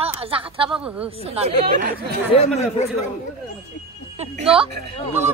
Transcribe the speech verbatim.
giả thơm không hử nó